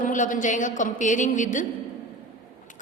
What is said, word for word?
formula बन जाएगा comparing with